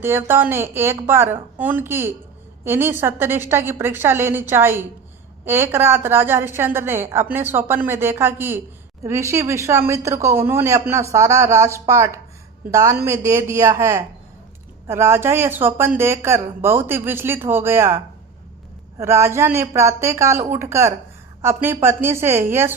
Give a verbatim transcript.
देवताओं ने एक बार उनकी इन्हीं सत्यनिष्ठा की परीक्षा लेनी चाहिए। एक रात राजा हरिश्चंद्र ने अपने स्वप्न में देखा कि ऋषि विश्वामित्र को उन्होंने अपना सारा राजपाट दान में दे दिया है। राजा ये स्वप्न देखकर बहुत ही विचलित हो गया। राजा ने प्रातःकाल उठकर अपनी पत्नी से यह